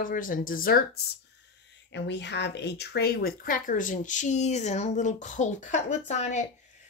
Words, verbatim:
and desserts. And we have a tray with crackers and cheese and little cold cutlets on it.